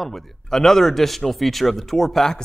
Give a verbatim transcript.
with you. Another additional feature of the tour pack